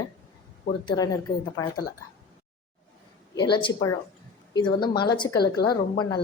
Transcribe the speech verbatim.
ஒரு திறன் இருக்குது இந்த பழத்தில். எலச்சி பழம் இது வந்து மலச்சிக்கலுக்கெல்லாம் ரொம்ப நல்ல